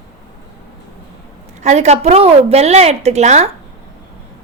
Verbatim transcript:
அதுக்கப்புறம் வெல்லம் எடுத்துக்கலாம்.